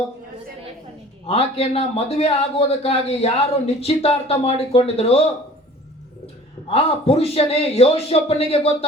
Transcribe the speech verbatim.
ಆಕೆಯನ್ನ ಮದುವೆ ಆಗುವುದಕ್ಕಾಗಿ ಯಾರು ನಿಶ್ಚಿತಾರ್ಥ ಮಾಡಿಕೊಂಡಿದ್ರು ಆ ಪುರುಷನೇ ಯೋಸೇಫನಿಗೆ ಗೊತ್ತ